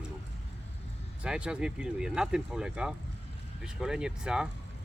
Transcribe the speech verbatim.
Cały czas mnie pilnuje. Na tym polega wyszkolenie psa